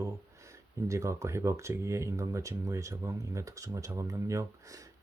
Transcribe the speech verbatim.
인지과학과 해부학적 이해, 인간과 직무의 적응, 인간 특성과 작업 능력,